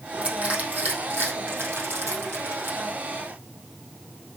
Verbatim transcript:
(no speech)